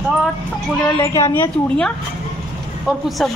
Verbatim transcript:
तो वगैरह लेके आनी है, चूड़ियाँ और कुछ सब